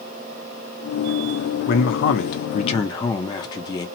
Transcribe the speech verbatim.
When Muhammad returned home after the